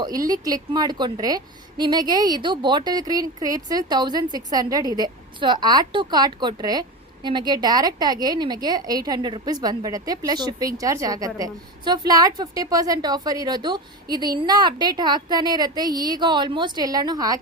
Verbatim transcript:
ಇಲ್ಲಿ ಕ್ಲಿಕ್ ಮಾಡಿಕೊಂಡ್ರೆ ನಿಮಗೆ ಇದು bottle green crepe silk thousand six hundred ಇದೆ. ಸೊ ಆಡ್ ಟು ಕಾರ್ಟ್ ಕೊಟ್ರೆ ನಿಮಗೆ ಡೈರೆಕ್ಟ್ ಆಗಿ ನಿಮಗೆ ಏಟ್ ಹಂಡ್ರೆಡ್ ರುಪೀಸ್ ಬಂದ್ಬಿಡುತ್ತೆ, ಪ್ಲಸ್ ಶಿಪ್ಪಿಂಗ್ ಚಾರ್ಜ್ ಆಗುತ್ತೆ. So flat fifty percent offer ಇರೋದು. ಇದು ಇನ್ನ ಅಪ್ಡೇಟ್ ಆಗ್ತಾನೆ ಇರುತ್ತೆ. ಈಗ ಆಲ್ಮೋಸ್ಟ್ ಎಲ್ಲಾನು ಹಾಕಿ